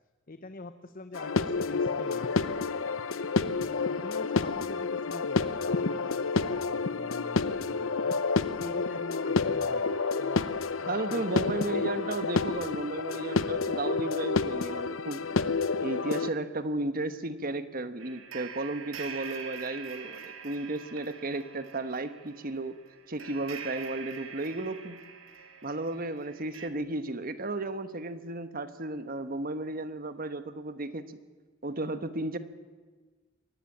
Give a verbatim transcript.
এইটা নিয়ে ভাবতেছিলাম যে আরেকটা রিলস তৈরি তাহলে তুমি বোম্বাই মিউজিয়ামটাও দেখো, কারণ বোম্বাই মিউজিয়ামটা হচ্ছে দাউদ ইব্রাহিম খুব ইতিহাসের একটা খুব ইন্টারেস্টিং ক্যারেক্টার, কলঙ্কিত বলো বা যাই বলো, মানে খুব ইন্টারেস্টিং একটা ক্যারেক্টার। তার লাইফ কি ছিল, সে কিভাবে ক্রাইম ওয়ার্ল্ডে ঢুকলো, এইগুলো খুব ভালোভাবে মানে সিরিজটা দেখিয়েছিল। এটারও যেমন second season third season Bombay মিউজিয়ামের ব্যাপারে যতটুকু দেখেছি, ওতে হয়তো তিন চার